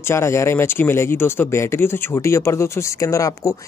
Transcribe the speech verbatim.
चार हज़ार M H की मिलेगी दोस्तों बैटरी। तो छोटी है पर दोस्तों इसके अंदर आपको